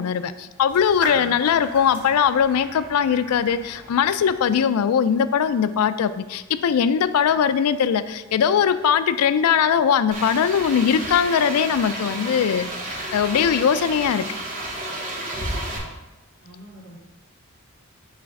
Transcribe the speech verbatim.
உணர்வேன். அவ்வளோ ஒரு நல்லா இருக்கும். அப்பலாம் அவ்வளோ மேக்கப்லாம் இருக்காது. மனசுல பதியுங்க. ஓ! இந்த படம், இந்த பாட்டு அப்படி. இப்ப எந்த படம் வருதுன்னே தெரியல. ஏதோ ஒரு பாட்டு ட்ரெண்ட் ஆனா தான், ஓ! அந்த படம்னு ஒண்ணு இருக்காங்கிறதே நமக்கு வந்து அ அப்படியே யோசனையா இருக்கு.